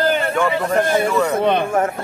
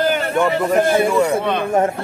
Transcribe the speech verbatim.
جواب لغة